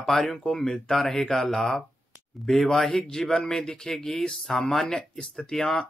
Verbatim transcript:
व्यापारियों को मिलता रहेगा लाभ। वैवाहिक जीवन में दिखेगी सामान्य स्थितियां